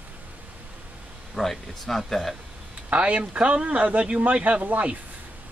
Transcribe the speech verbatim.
Right, it's not that. I am come uh, that you might have life,